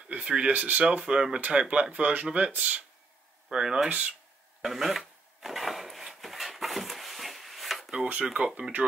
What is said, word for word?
the three D S itself, a metallic black version of it. Very nice. In a minute. I also got the Majora